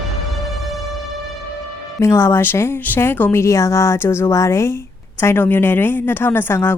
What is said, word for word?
မင်္ဂလာပါရှင်ရှဲကိုမီဒီယာကကြိုဆိုပါရစေ။ကျိုင်းတုံမြို့နယ်တွင်၂၀၂၅